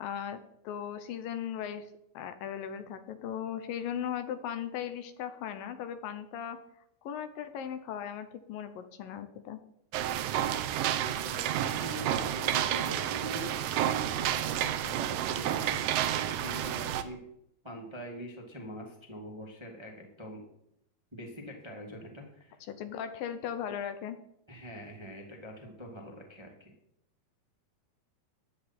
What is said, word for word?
আহ তো season wise available থাকে, তো সেই জন্য হয়তো পান্তা ইলিশটা হয় না, তবে পান্তা কোনো একটা টাইমে খাওয়া হয়, আমার ঠিক মনে পড়ছে না সেটা। এই পান্তা ইলিশ হচ্ছে মাস্ট নববর্ষের এক একদম বেসিক একটা আয়োজন এটা। আচ্ছা আচ্ছা, গাট হেলথটাও ভালো রাখে। হ্যাঁ হ্যাঁ, এটা গাঁট হেলথ তো ভালো রাখে আর কি।